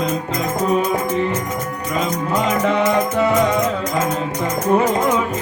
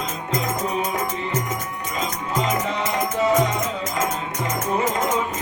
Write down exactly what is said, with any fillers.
अनंत कोटी ब्रह्मांडाचा अनंत कोटी